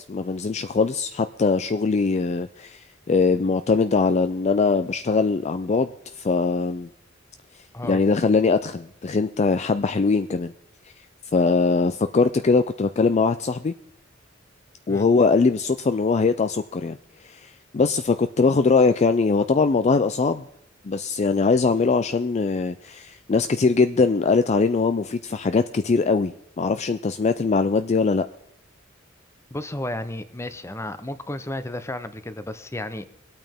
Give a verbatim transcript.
ما بنزلش خالص، حتى شغلي آه، آه، معتمد على ان انا بشتغل عن بعد. ف اه. يعني ده خلاني اتخن، تخنت حبة حلوين كمان. ففكرت كده، وكنت بتكلم مع واحد صاحبي مم. وهو قال لي بالصدفة ان هو هيقطع سكر يعني. بس فكنت باخد رأيك. يعني هو طبعا الموضوع هيبقى صعب، بس يعني عايز اعمله عشان آه، ناس كتير جدا قالت عليه ان هو مفيد في حاجات كتير قوي. معرفش انت سمعت المعلومات دي ولا لا. بص، هو يعني ماشي، انا ممكن اكون سمعت ده فعلا قبل كده، بس يعني